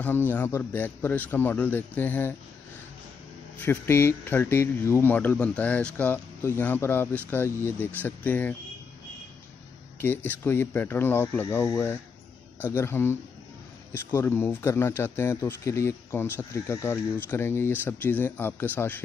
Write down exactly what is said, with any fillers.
हम यहाँ पर बैक पर इसका मॉडल देखते हैं, फिफ्टी थर्टी यू मॉडल बनता है इसका। तो यहाँ पर आप इसका ये देख सकते हैं कि इसको ये पैटर्न लॉक लगा हुआ है। अगर हम इसको रिमूव करना चाहते हैं तो उसके लिए कौन सा तरीकाकार यूज़ करेंगे, ये सब चीज़ें आपके साथ